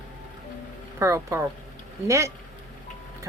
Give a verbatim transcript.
Pearl Pearl knit,